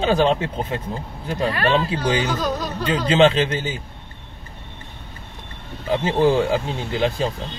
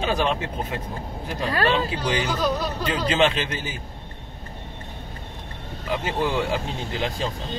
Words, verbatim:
Ça va appeler prophète, non? Je sais pas. Dans l'homme qui boit, Dieu, Dieu m'a révélé. Avenue de la science. Hein?